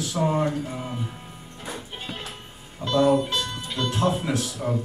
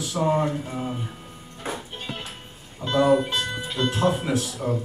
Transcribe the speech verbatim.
song um, about the toughness of